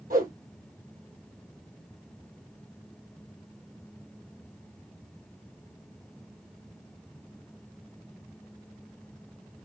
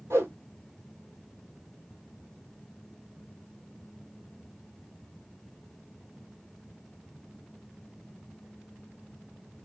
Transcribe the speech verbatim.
(no speech)